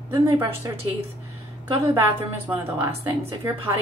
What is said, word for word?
Then they brush their teeth, go to the bathroom is one of the last things. If you're potty